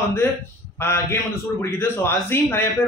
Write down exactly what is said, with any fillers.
வந்து கேம் வந்து சூடு பிடிக்குது. ஸோ அசீம் நிறைய பேர்